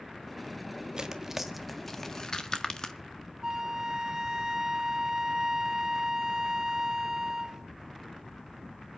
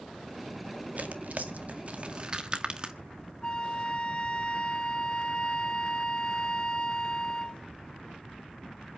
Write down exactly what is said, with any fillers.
(no speech)